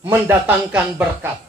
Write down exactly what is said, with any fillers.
mendatangkan berkat.